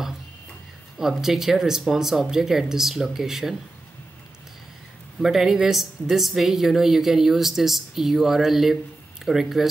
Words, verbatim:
object here, response object at this location. But anyways, this way, you know, you can use this U R L lib request